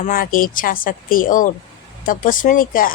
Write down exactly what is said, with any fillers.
माँ की इच्छा शक्ति और तपस्विनी का